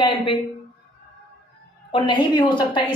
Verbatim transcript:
time पे, और नहीं भी हो सकता